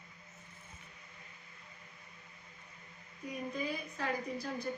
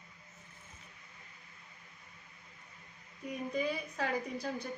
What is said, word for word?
तीन ते साडेतीन चमचे